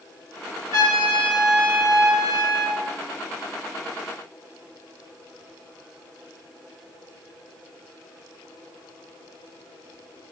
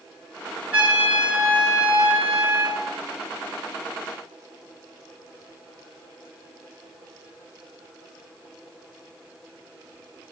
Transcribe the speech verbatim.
(no speech)